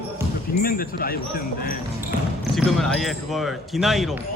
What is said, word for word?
빅맨 배출을 아예 못했는데 지금은 아예 그걸 디나이로